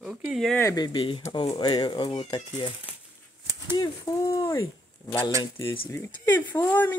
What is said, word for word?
O que é, bebê? Olha o outro aqui, ó. Que foi? Valente esse, viu? Que foi, menino?